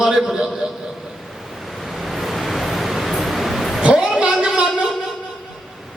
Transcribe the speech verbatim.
ਬਾਰੇ ਬੁਲਾ ਹੋਰ ਮੰਗ ਮੰਨ